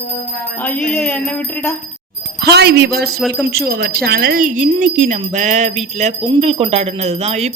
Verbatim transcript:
ஐயோ என்ன விட்டுடா. Hi viewers, welcome to our channel. இன்னைக்கு நம்ம வீட்டில் பொங்கல் கொண்டாடுனது தான்.